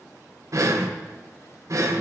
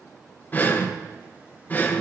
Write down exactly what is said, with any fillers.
(no speech)